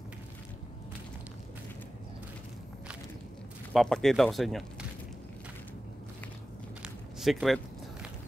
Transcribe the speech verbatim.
Papakita ko sa inyo. Secret